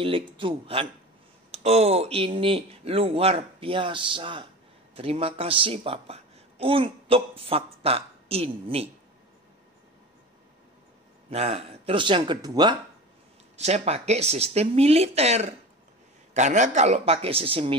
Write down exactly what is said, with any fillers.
milik Tuhan. Oh, ini luar biasa. Terima kasih Bapak untuk fakta ini. Nah, terus yang kedua, saya pakai sistem militer. Karena kalau pakai sistem